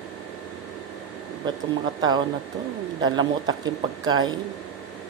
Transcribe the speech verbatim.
Iba itong mga tao na to, lalamutak yung pagkain.